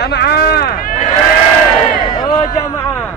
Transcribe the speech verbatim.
Jamaah. Oh, jamaah.